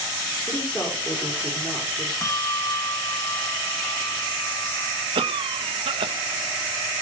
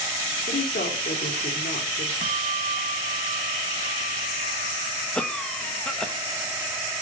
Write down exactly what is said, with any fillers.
Please don't think it did not just